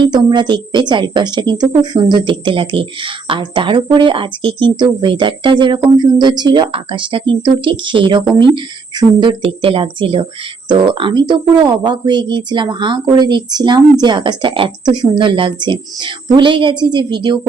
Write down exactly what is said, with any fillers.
তোমরা দেখবে চারিপাশটা কিন্তু খুব সুন্দর দেখতে লাগে। আর তার উপরে আজকে কিন্তু ওয়েদারটা যেরকম সুন্দর ছিল, আকাশটা কিন্তু ঠিক সেই রকমই সুন্দর দেখতে লাগছিল। তো আমি তো পুরো অবাক হয়ে গিয়েছিলাম, হাঁ করে দেখছিলাম যে আকাশটা এত সুন্দর লাগছে। ভুলেই গেছি যে ভিডিও